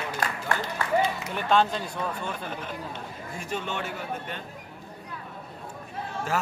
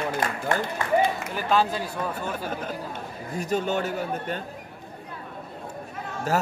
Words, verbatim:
त्यसले तान्छ नि सोर्छ नि दुई तीनजना हिजो लडेको अन्त त्यहाँ